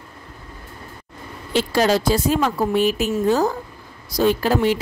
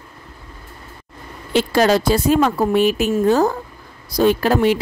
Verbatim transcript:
ఇక్కడ వచ్చేసి మాకు మీటింగ్, సో ఇక్కడ మీటింగ్